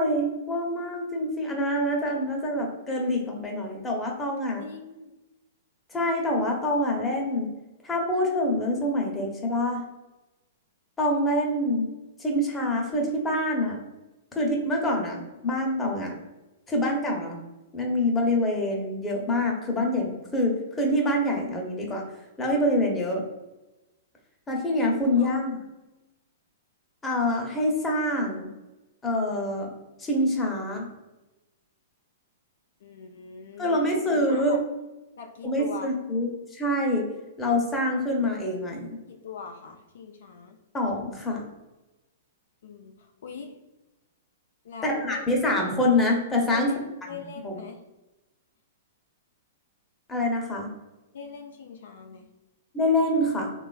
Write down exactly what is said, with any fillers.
ว่างมากจริงๆอันนั้นน่าจะน่าจะแบบเกินหลีกออกไปหน่อยแต่ว่าตองอ่ะใช่แต่ว่าตองอ่ะเล่นถ้าพูดถึงเรื่องสมัยเด็กใช่ป่ะตองเล่นชิงช้าคือที่บ้านอ่ะคือที่เมื่อก่อนอ่ะบ้านตองอ่ะคือบ้านเก่าเนาะมันมีบริเวณเยอะมากคือบ้านใหญ่คือพื้นที่บ้านใหญ่เอางี้ดีกว่าแล้วมีบริเวณเยอะแล้วที่เนี้ยคุณย่า เอ่อให้สร้างเอ่อชิงช้าอืคือเราไม่ซื้อมแบบเราไม่กี่ตัวซื้อใช่เราสร้างขึ้นมาเองใหม่กี่ตัวค่ะชิงช้าสองค่ะอืมอุ๊ยแล้วแต่หารมีสามคนนะแต่สร้างได้ได้เล่นไหมอะไรนะคะได้เล่นชิงช้าไหมได้เล่นค่ะ